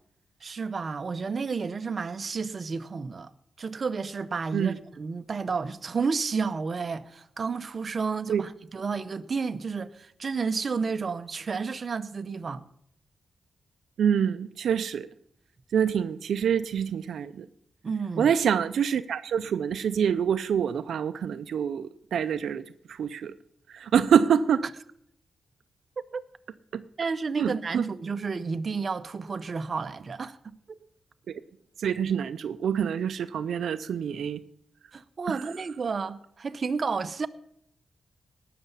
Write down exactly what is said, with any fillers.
是吧？我觉得那个也真是蛮细思极恐的，就特别是把一个嗯，人带到，就从小哎刚出生就把对，你丢到一个电，就是真人秀那种全是摄像机的地方。嗯，确实，真的挺，其实其实挺吓人的。我在嗯，想，就是假设楚门的世界如果是我的话，我可能就待在这儿了，就不出去了。但是那个男主就是一定要突破桎梏来着。对，所以他是男主，我可能就是旁边的村民 A。哇，他那个还挺搞笑。